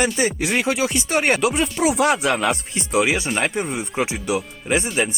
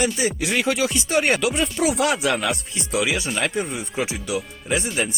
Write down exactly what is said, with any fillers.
Jeżeli chodzi o historię, dobrze wprowadza nas w historię, że najpierw wkroczyć do rezydencji